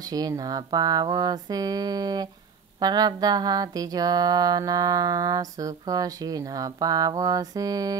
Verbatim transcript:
शी न पावसे प्रारब्ध हाती जना सुख शी न पावसे।